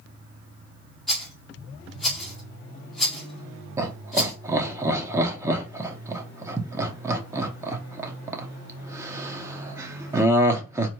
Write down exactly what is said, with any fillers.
Uh,